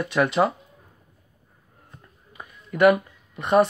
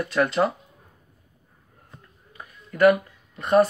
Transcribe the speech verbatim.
الثالثة. إذا الخاص